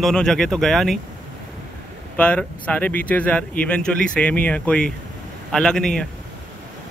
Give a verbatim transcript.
दोनों जगह तो गया नहीं, पर सारे बीचेस यार इवेंचुअली सेम ही है, कोई अलग नहीं है।